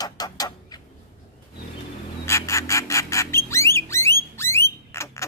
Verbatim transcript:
(no speech)